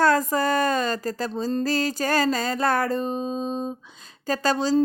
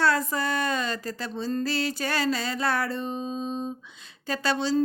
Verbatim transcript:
त्यात बुंदीचे न लाडू त्यात बुंदी